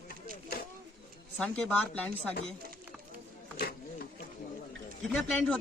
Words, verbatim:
सन के बाहर प्लांट्स आ गए। कितने प्लांट होते